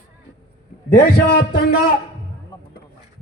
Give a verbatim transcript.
దేశవ్యాప్తంగా